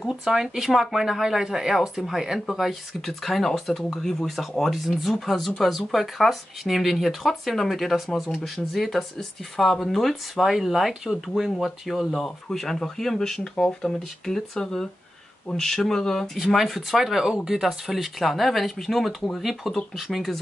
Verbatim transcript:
gut sein. Ich mag meine Highlighter eher aus dem High-End-Bereich. Es gibt jetzt keine aus der Drogerie, wo ich sage, oh, die sind super, super, super krass. Ich nehme den hier trotzdem, damit ihr das mal so ein bisschen seht. Das ist die Farbe null zwei Like You're Doing What You Love. Tue ich einfach hier ein bisschen drauf, damit ich glitzere und schimmere. Ich meine, für zwei, drei Euro geht das völlig klar, ne? Wenn ich mich nur mit Drogerieprodukten schminke, so